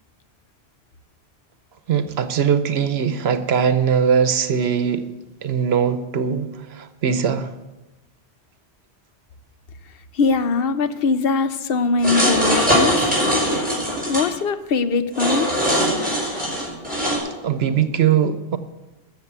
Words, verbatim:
Mm, absolutely, I can never say no to pizza. Yeah, but pizza has so many varieties. What's your favorite one? A B B Q